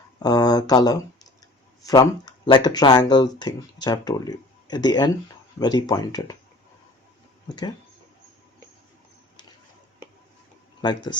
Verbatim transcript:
uh, color from like a triangle thing which I have told you at the end, very pointed, okay, like this.